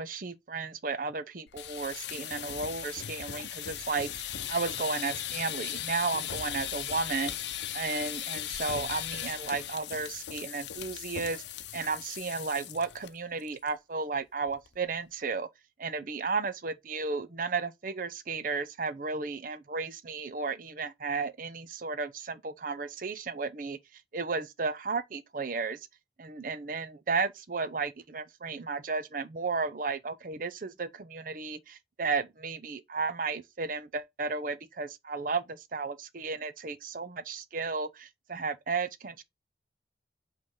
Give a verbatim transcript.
she friends with other people who are skating in a roller skating rink, because it's like I was going as family. Now I'm going as a woman, and and so I'm meeting like other skating enthusiasts, and I'm seeing like what community I feel like I will fit into. And to be honest with you, none of the figure skaters have really embraced me or even had any sort of simple conversation with me. It was the hockey players. And and then that's what like even framed my judgment more of like, okay, this is the community that maybe I might fit in better with, because I love the style of skating. It takes so much skill to have edge control